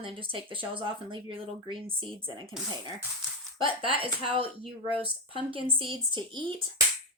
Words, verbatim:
and then just take the shells off and leave your little green seeds in a container. But that is how you roast pumpkin seeds to eat.